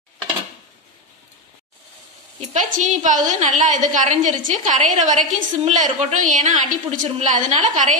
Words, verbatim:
இப்போ சீனி பாகு நல்லா இது கரைஞ்சிருச்சு. கரையிற வரைக்கும் சிம்மில் இருக்கட்டும், ஏன்னா அடி பிடிச்சிரும்ல, அதனால கரைய